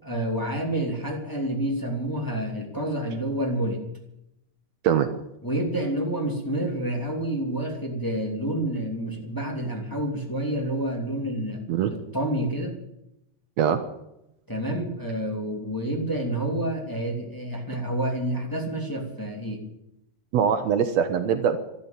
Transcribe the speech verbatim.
آه، وعامل الحلقة اللي بيسموها القزع اللي هو المولد. تمام. ويبدأ إن هو مسمر قوي، واخد آه، لون مش بعد القمحاوي بشوية، اللي هو اللون ال- مم. الطمي كده. اه. تمام. آه، ويبدأ إن هو آه، آه، إحنا هو الأحداث ماشية في إيه؟ ما هو احنا لسه احنا بنبدأ